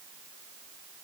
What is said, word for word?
(no speech)